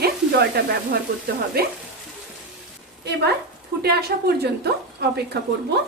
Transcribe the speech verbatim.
জলটা ব্যবহার করতে হবে। এবার ফুটে আসা পর্যন্ত অপেক্ষা করব।